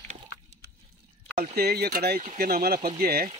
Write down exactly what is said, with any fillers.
चालते ये कढ़ाई चिकन आम्हाला पद्य आहे